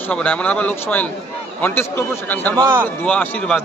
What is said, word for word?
সব ডায়মন্ড হারবার লোকসভায় কন্টেস্ট করবো, সেখানকার দোয়া আশীর্বাদ